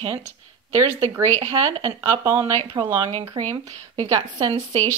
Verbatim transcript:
Hint. There's the Great Head, an Up All Night Prolonging Cream. We've got Sensation.